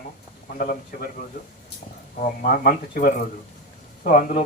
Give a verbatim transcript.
మండలం చివరి రోజు మంత్ చివరి రోజు సో అందులో